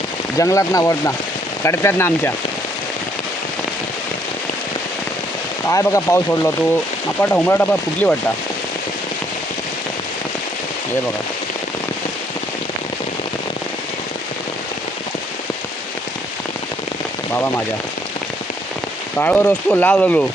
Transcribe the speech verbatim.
जंगलात ना वरना कडप्यात ना आमच्या काय बघा पाऊस पडलो तो नापाटा हुमराटा बघा फुटली वाटता हे बघा बाबा माझ्या काळवर असतो लाव लागलो